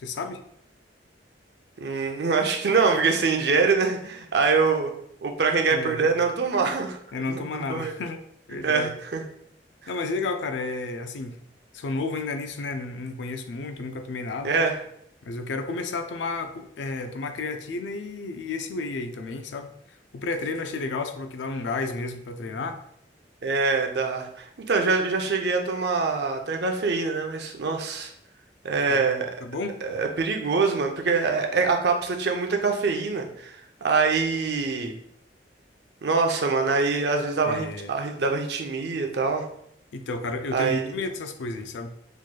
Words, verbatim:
Você sabe? Hum, acho que não, porque você ingere, né? Aí o, o pra quem quer perder é não tomar. Eu não tomo nada. Verdade. É. Não, mas é legal, cara. É assim, sou novo ainda nisso, né? Não conheço muito, nunca tomei nada. É. Mas eu quero começar a tomar, é, tomar creatina e, e esse whey aí também, sabe? O pré-treino eu achei legal, você falou que dá um gás mesmo pra treinar. É, dá. Então, já, já cheguei a tomar até cafeína, né? Mas, nossa, é, É bom? é perigoso, mano, porque é- é- a cápsula tinha muita cafeína. Aí, nossa, mano, aí às vezes dava, rit- É. arri- dava arritmia e tal. Então, cara, eu tenho muito Aí, medo dessas coisas aí, sabe?